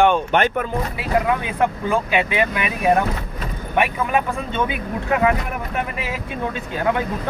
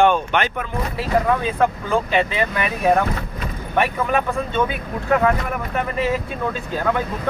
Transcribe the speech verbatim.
भाई प्रमोट नहीं कर रहा हूँ, ये सब लोग कहते हैं, मैं नहीं कह रहा हूँ भाई। कमला पसंद जो भी गुटखा खाने वाला बनता है, मैंने एक चीज नोटिस किया ना भाई, गुटखा